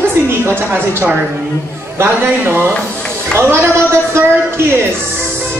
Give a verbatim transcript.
Si Nico at si Charmy. Bagay, no? Oh, what about the third kiss?